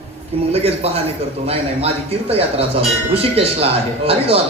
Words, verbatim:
की मग लगेच बहाणे करतो, नाही नाही माझी तीर्थयात्रा चालू ऋषिकेशला आहे, हरिद्वार